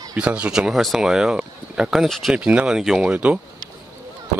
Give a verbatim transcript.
위산화 초점을 활성화하여 약간의 초점이 빗나가는 경우에도